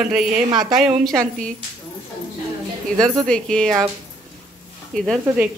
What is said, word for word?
बन रही है। माता है ओम शांति। इधर तो देखिए आप, इधर तो देखिए।